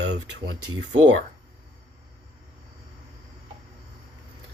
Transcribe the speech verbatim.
of twenty-four.